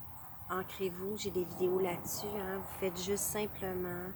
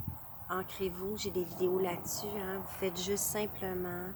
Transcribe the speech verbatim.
ancrez-vous, j'ai des vidéos là-dessus, hein. Vous faites juste simplement